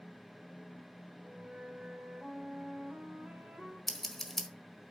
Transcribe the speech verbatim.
(no speech)